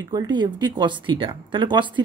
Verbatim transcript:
Equal to F D cos theta. তাহলে cos theta